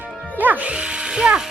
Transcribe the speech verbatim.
Yeah, yeah.